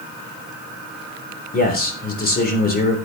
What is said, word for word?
Yes, his decision was irreversible.